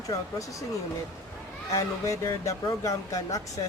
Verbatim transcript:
central processing unit, and whether the program can access